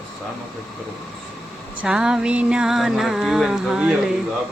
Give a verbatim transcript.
ચા વિના ના હાલે.